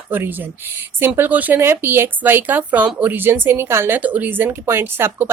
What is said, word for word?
Origin. Simple question है, P x Y का from origin से निकालना है, तो ओरिजिन के पॉइंट्स आपको